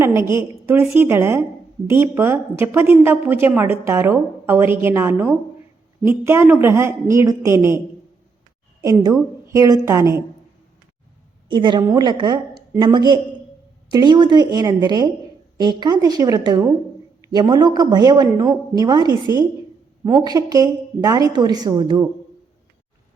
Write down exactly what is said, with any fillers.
ನನಗೆ ತುಳಸಿ ದಳ ದೀಪ ಜಪದಿಂದ ಪೂಜೆ ಮಾಡುತ್ತಾರೋ ಅವರಿಗೆ ನಾನು ನಿತ್ಯಾನುಗ್ರಹ ನೀಡುತ್ತೇನೆ ಎಂದು ಹೇಳುತ್ತಾನೆ. ಇದರ ಮೂಲಕ ನಮಗೆ ತಿಳಿಯುವುದು ಏನೆಂದರೆ, ಏಕಾದಶಿ ವ್ರತವು ಯಮಲೋಕ ಭಯವನ್ನು ನಿವಾರಿಸಿ ಮೋಕ್ಷಕ್ಕೆ ದಾರಿ ತೋರಿಸುವುದು.